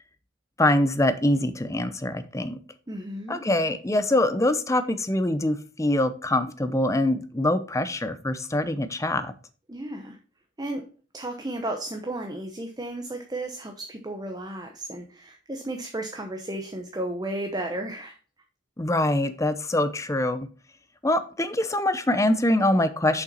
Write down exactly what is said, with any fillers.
finds that easy to answer, I think. Hmm. Okay, yeah, so those topics really do feel comfortable and low pressure for starting a chat. Yeah. And talking about simple and easy things like this helps people relax, and this makes first conversations go way better. Right, that's so true. Well, thank you so much for answering all my questions.